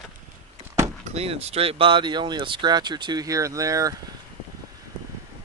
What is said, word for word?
Clean and straight body, only a scratch or two here and there.